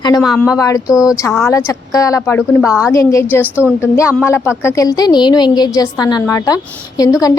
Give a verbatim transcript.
And మా అమ్మ వాడితో చాలా చక్కగా అలా పడుకుని బాగా ఎంగేజ్ చేస్తూ ఉంటుంది. అమ్మ అలా పక్కకి వెళ్తే నేను ఎంగేజ్ చేస్తాను అనమాట. ఎందుకంటే